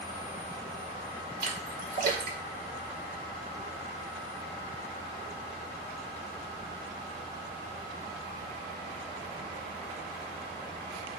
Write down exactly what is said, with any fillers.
(no speech)